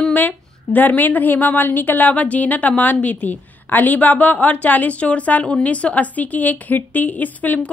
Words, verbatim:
में धर्मेंद्र, हेमा मालिनी के अलावा जीनत अमान भी थी। अली बाबा और चालीस चोर साल उन्नीस सौ अस्सी की एक हिट थी। इस फिल्म को